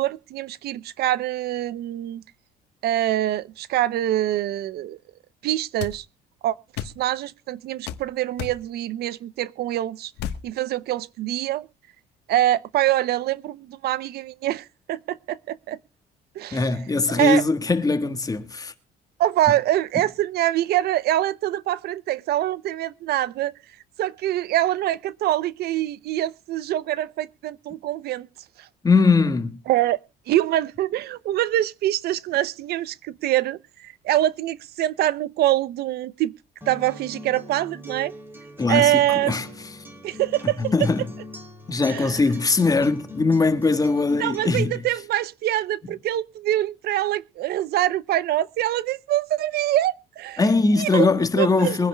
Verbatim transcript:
tínhamos que ir buscar, uh, uh, buscar uh, pistas aos personagens, portanto tínhamos que perder o medo e ir mesmo ter com eles e fazer o que eles pediam. Uh, pai, olha, lembro-me de uma amiga minha. É, esse riso, o que é que lhe aconteceu? Opa, essa minha amiga, era, ela é toda para a frentex, ela não tem medo de nada, só que ela não é católica e, e esse jogo era feito dentro de um convento. Hum. Uh, e uma, uma das pistas que nós tínhamos que ter, ela tinha que se sentar no colo de um tipo que estava a fingir que era padre, não é? Clássico. Uh... Já consigo perceber que não vem coisa boa daí. Não, mas ainda teve mais piada, porque ele pediu-lhe para ela rezar o Pai Nosso e ela disse que não sabia. Ei, estragou, estragou o filme.